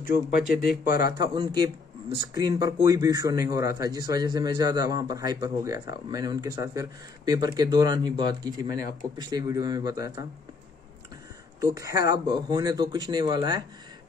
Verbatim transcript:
जो बच्चे देख पा रहा था उनके स्क्रीन पर कोई भी इशू नहीं हो रहा था, जिस वजह से मैं ज्यादा वहां पर हाइपर हो गया था। मैंने उनके साथ फिर पेपर के दौरान ही बात की थी, मैंने आपको पिछले वीडियो में बताया था। तो खैर अब होने तो कुछ नहीं वाला है,